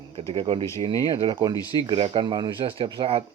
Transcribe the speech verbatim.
Ketika kondisi ini adalah kondisi gerakan manusia setiap saat.